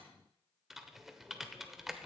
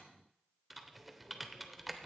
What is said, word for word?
(no speech)